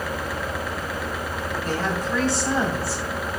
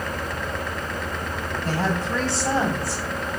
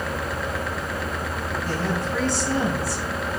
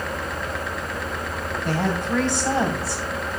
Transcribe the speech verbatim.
They had three sons.